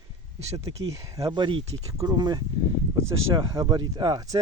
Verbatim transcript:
І ще такий габаритик. Кроме, оце ще габарит. А, це